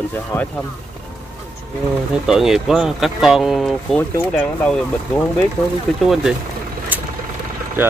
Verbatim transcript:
Mình sẽ hỏi thăm. Thấy tội nghiệp quá, các con của chú đang ở đâu thì mình cũng không biết nữa, chú chú anh chị. Trời.